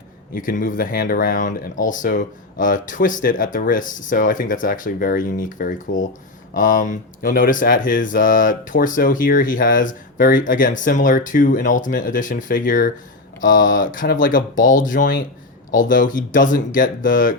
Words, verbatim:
You can move the hand around and also uh, twist it at the wrist, so I think that's actually very unique, very cool. Um, you'll notice at his uh, torso here, he has very, again, similar to an Ultimate Edition figure, uh, kind of like a ball joint, although he doesn't get the